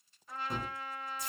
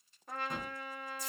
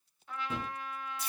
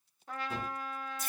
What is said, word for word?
(no speech)